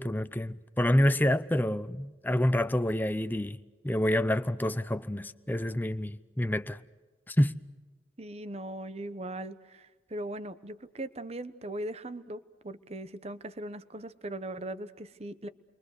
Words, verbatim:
por el que, por la universidad, pero algún rato voy a ir y, y voy a hablar con todos en japonés. Esa es mi, mi, mi meta. Sí, no, yo igual. Pero bueno, yo creo que también te voy dejando porque sí tengo que hacer unas cosas, pero la verdad es que sí, le